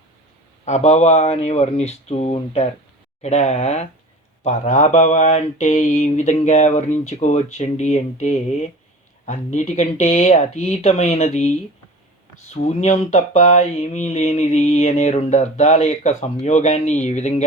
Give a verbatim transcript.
అభవాన్ని వర్ణిస్తూ ఉంటారు. ఇక్కడ పరాభవ అంటే ఏ విధంగా వర్ణించుకోవచ్చండి అంటే, అన్నిటికంటే అతీతమైనది, శూన్యం తప్ప ఏమీ లేనిది అనే రెండు అర్థాల యొక్క సంయోగాన్ని ఏ విధంగా